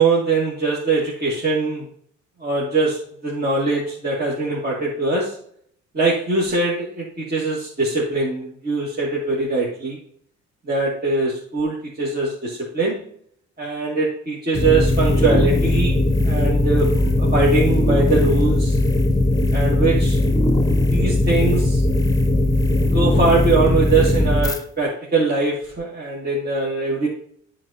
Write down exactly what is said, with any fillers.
more than just the education or just the knowledge that has been imparted to us. Like you said, it teaches us discipline. You said it very rightly that uh, school teaches us discipline, and it teaches us punctuality and uh, abiding by the rules, and which these things go far beyond with us in our practical life and in our every